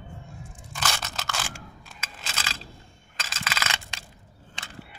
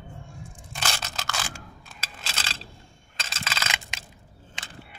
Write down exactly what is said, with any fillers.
(no speech)